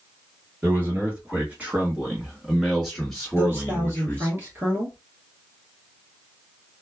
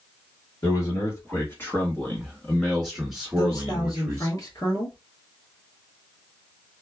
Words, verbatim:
There was an earthquake trembling, a maelstrom swirling in which we... Those thousand francs, Colonel?